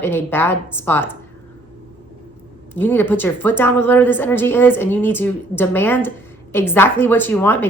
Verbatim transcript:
in a bad spot. You need to put your foot down with whatever this energy is, and you need to demand exactly what you want.